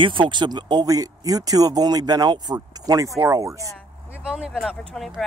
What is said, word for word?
You folks have only, you two have only been out for twenty-four hours. Yeah, we've only been out for twenty-four hours.